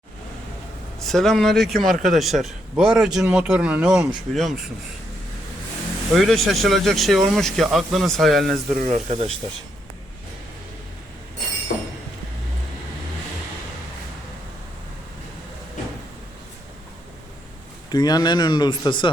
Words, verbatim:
Selamünaleyküm arkadaşlar. Bu aracın motoruna ne olmuş biliyor musunuz? Öyle şaşılacak şey olmuş ki aklınız hayaliniz durur arkadaşlar. Dünyanın en ünlü ustası